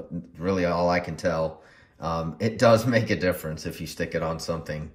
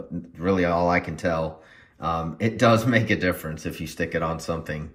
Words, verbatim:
really all I can tell. Um, it does make a difference if you stick it on something.